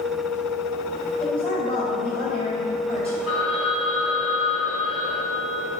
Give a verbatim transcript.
It was our love we got married in March.